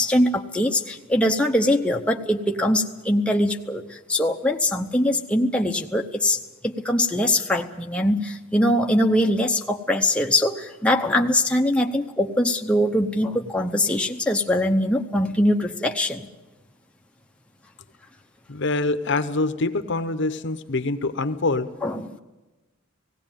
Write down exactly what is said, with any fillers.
constant updates, it does not disappear, but it becomes intelligible. So when something is intelligible, it's it becomes less frightening and, you know, in a way less oppressive. So that understanding, I think, opens the door to deeper conversations as well, and, you know, continued reflection. Well, as those deeper conversations begin to unfold,